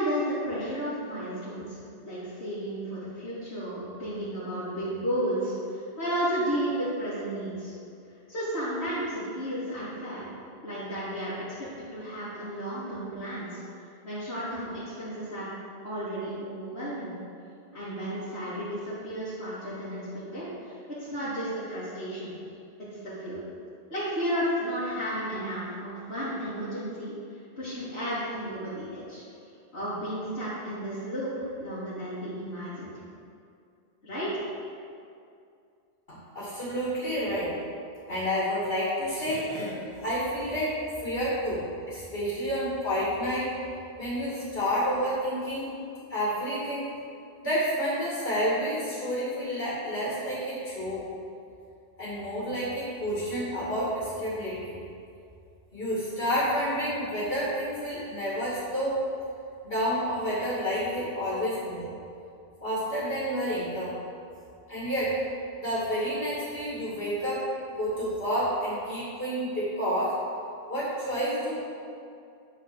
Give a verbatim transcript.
there's the pressure of milestones like saving for the future, thinking about big goals, while also dealing with present needs. So sometimes it feels unfair, like that we are expected to have a long-term plans when short-term expenses are already overwhelming. And when the salary disappears faster than expected, it's not just the frustration, it's the fear. Like fear of not having enough, of one emergency pushing everything over the edge, of being stuck in this loop longer than we imagined. Right? Absolutely right. And I would like to say, I feel that fear too, especially on quiet night when you start overthinking everything. That's when the salary story feel le- less like a joke and more like a question about stability. You start wondering whether things will never slow down or whether life will always move faster than your income. And yet, the very next day you wake up, go to work, and keep going because what choice do